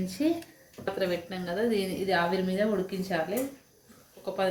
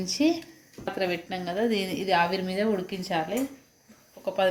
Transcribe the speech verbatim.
నుంచి పాత్ర పెట్టినాం కదా దీని ఇది ఆవిరి మీద ఉడికించాలి ఒక పది